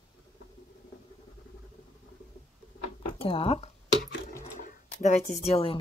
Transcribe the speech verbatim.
Так, давайте сделаем